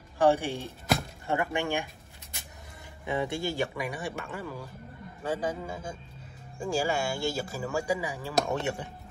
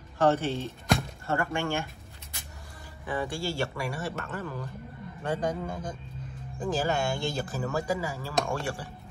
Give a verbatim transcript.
Hơi thì hơi rất đen nha. À, cái dây giật này nó hơi bẩn đó mọi người. Nó, nó, nó, nó, nó nghĩa là dây giật thì nó mới tính nè, nhưng mà ổ giật ấy,